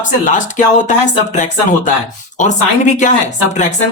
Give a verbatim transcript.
सबसे लास्ट क्या होता है? सबट्रैक्शन होता है। और साइन भी क्या है? सबट्रैक्शन